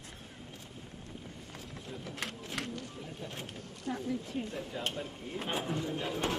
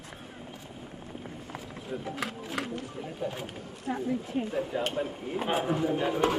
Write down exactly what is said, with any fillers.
That we can.